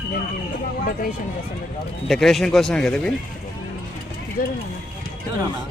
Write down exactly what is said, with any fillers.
Decoration కోసం decoration కోసమే కదా ఇవి.